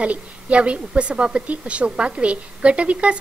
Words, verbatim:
झाली। यावेळी उपसभापती अशोक बाकवे, गटविकास